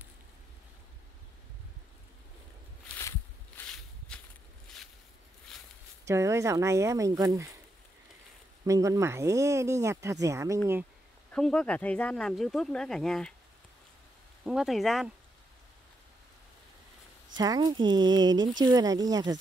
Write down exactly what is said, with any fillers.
Trời ơi, dạo này ấy, mình còn mình còn mãi đi nhặt hạt dẻ, mình không có cả thời gian làm YouTube nữa cả nhà. Không có thời gian. Sáng thì đến trưa là đi nhặt hạt